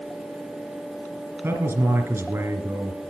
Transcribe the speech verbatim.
That was Monica's way, though.